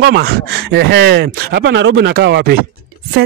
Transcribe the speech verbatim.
Ngoma. Ehe, hapa Nairobi nakaa wapi?